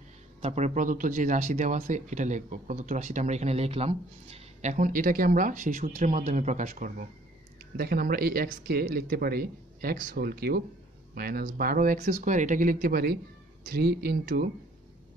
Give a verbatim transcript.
তারপরে প্রদত্ত যে রাশি দেওয়া আছে এটা লিখব। প্রদত্ত রাশিটা আমরা এখানে লিখলাম। এখন এটাকে আমরা সেই সূত্রের মাধ্যমে প্রকাশ করব। দেখেন আমরা এই এক্সকে লিখতে পারি এক্স হোল কিউব মাইনাস বারো এক্স স্কোয়ার, এটাকে লিখতে পারি থ্রি ইন্টু